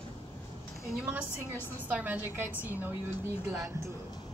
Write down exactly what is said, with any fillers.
Yun yung mga singers ng Star Magic, kahit sino, you would be glad to